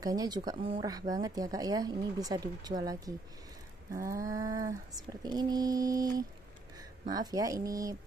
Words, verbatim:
Harganya juga murah banget ya kak ya, ini bisa dijual lagi. Nah seperti ini, maaf ya ini